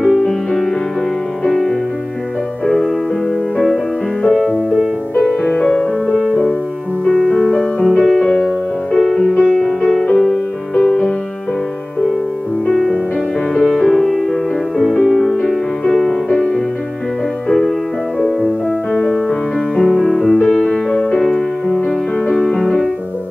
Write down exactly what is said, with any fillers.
(no speech)